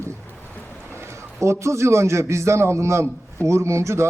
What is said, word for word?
otuz yıl önce bizden alınan Uğur Mumcu da